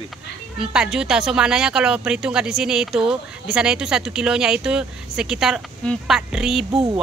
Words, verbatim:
empat juta. So maknanya kalau perhitungkan di sini itu, di sana itu satu kilonya itu sekitar empat ribu.